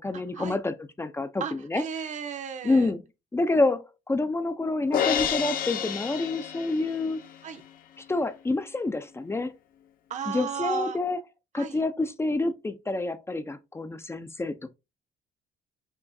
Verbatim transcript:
金に困はい。った時なんかは特あ、えにね。うえ。ん。だけど、子供の頃田舎に育っていて、周りにそういうはい。人はいませんでしたね。女性でああ、はい。活躍しているって言ったらやっぱり学校の先生と